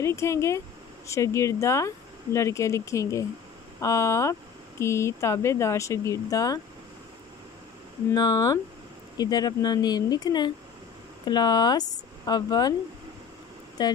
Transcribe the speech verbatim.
लिखेंगे, शागिर्दा लड़के लिखेंगे। आप की ताबेदार शागिर्दा। नाम, इधर अपना नेम लिखना है। क्लास अव्वल